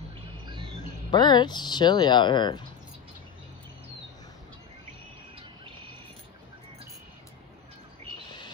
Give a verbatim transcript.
But it's chilly out here.